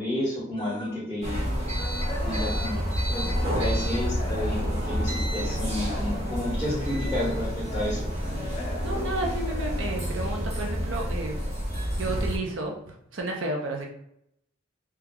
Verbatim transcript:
Eso, como alguien que te diga lo que es esta y por qué lo hiciste así, como muchas críticas respecto a eso. No, nada, siempre me me pregunto, por ejemplo, eh, yo utilizo, suena feo, pero sí,